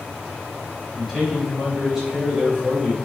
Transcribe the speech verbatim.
And taking him under his care, therefore, we